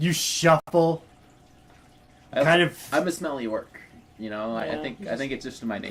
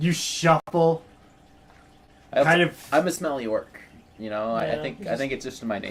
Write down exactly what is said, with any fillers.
You shuffle. Kind of. I'm a smelly orc. You know, yeah. I, I think I think it's just in my name.